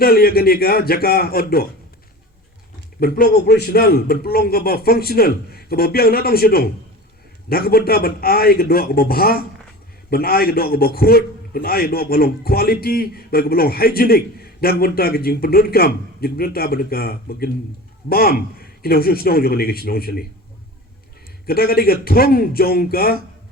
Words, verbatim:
Dalya ganika jaka oddo. Benplong operasional, benplong kaba functional, kaba biang natang sidong. Nakabenta ben ai kedua kaba bah, ben ai kedua kaba khut, ben ai kedua belong quality, ben belong hygienic. Nakabenta ke jing penerkam, jing penerta benka makin bam, kina usus nong juga ni kisnong sini. Kata kata ke thong jong ka